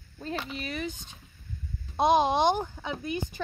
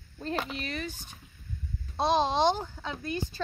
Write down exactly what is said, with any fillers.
We have used all of these trays.